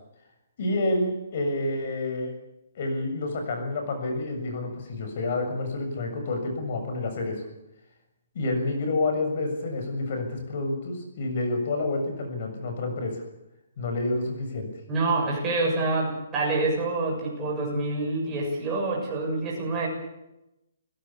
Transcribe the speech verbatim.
Y él eh, él lo sacaron en la pandemia y él dijo, no, pues si yo sé de comercio electrónico todo el tiempo me voy a poner a hacer eso. Y él migró varias veces en esos diferentes productos y le dio toda la vuelta y terminó en otra empresa. No le dio lo suficiente. No, es que, o sea, dale eso tipo dos dos mil dieciocho dos mil diecinueve.